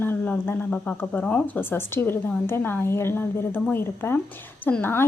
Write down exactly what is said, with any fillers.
நாள் vlog தான் நம்ம பார்க்க போகிறோம். ஸோ சஷ்டி விரதம் வந்து நான் ஏழு நாள் விரதமும் இருப்பேன். ஸோ நான்